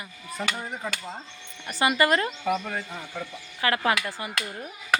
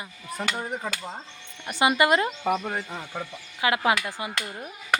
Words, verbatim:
సొంత ఊరు కడప. కడప అంట సొంత ఊరు.